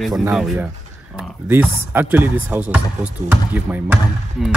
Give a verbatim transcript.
For now, yeah. Wow. This actually this house was supposed to give my mom mm.